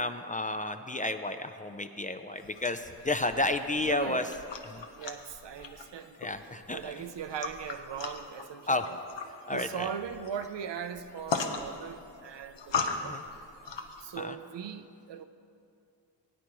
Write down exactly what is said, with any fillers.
um, uh, D I Y, a homemade D I Y, because yeah, the idea was Yes, I understand. yeah. I guess you're having a wrong assumption. Oh, all The right, right. solvent what we add is called solvent and the liquid. So Uh, we